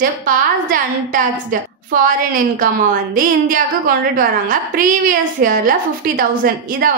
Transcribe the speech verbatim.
Past அன்டாக்ஸ்டு foreign income வந்து இந்தியாவுக்கு கொண்டுட்டு வராங்க. ப்ரீவியஸ் இயரில் ஃபிஃப்டி தௌசண்ட் இதை